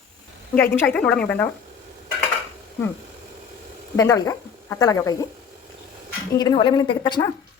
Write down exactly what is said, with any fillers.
ಹಿಂಗೆ ಐದು ನಿಮಿಷ ಆಯ್ತು ನೋಡಮ್ಮ. ಇವು ಬೆಂದಾವ. ಹ್ಞೂ ಬೆಂದಾವ. ಈಗ ಹತ್ತಲಾಗ್ಯಾವ ಕೈಗೆ. ಹಿಂಗೆ ಇದನ್ನು ಒಲೆ ಮೇಲೆ ತೆಗೆದ ತಕ್ಷಣ